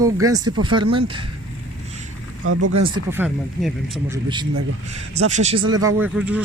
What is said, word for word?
Gęsty poferment albo gęsty poferment, nie wiem co może być innego. Zawsze się zalewało jakoś dużo